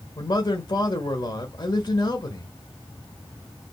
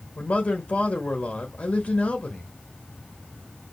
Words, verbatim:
When Mother and Father were alive, I lived in Albany.